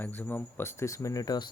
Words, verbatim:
maximum पस्तीस मिनिटं